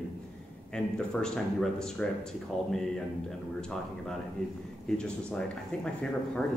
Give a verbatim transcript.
And the first time he read the script, he called me and, and we were talking about it. And he, he just was like, I think my favorite part is